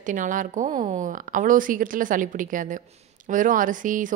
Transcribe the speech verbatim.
நல்லாயிருக்கும். அவ்வளோ சீக்கிரத்தில் சளி பிடிக்காது. வெறும் அரிசி